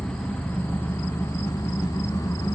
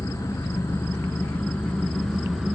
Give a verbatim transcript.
(no speech)